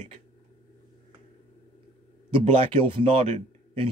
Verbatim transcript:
The black elf nodded,